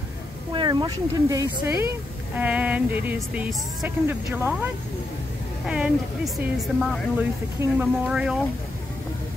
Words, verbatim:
We're in Washington D C and it is the second of July, and this is the Martin Luther King Memorial